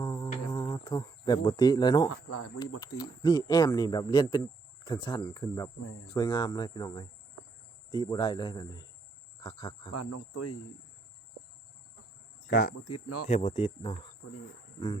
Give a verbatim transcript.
อ๋อโธ่แบบบ่ติเลยเนาะหลายบ่ตินี่แอมนี่แบบเรียนเป็นสั้นๆขึ้นแบบสวยงามเลยพี่น้องเอ้ยติบ่ได้เลยแบบนี้คักๆๆบ้านน้องตุ้ยกะบ่ติดเนาะเทพบ่ติดเนาะตัวนี้อืม